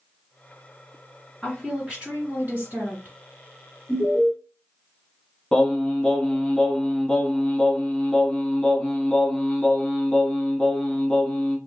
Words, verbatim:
I feel extremely disturbed. Bum bum bum bum bum bum bum bum bum bum bum bum.